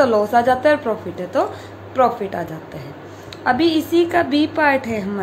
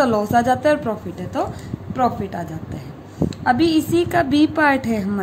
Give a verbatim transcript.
Loss आ जाता है और प्रॉफिट है तो प्रॉफिट आ जाता है। अभी इसी का बी पार्ट है हमारा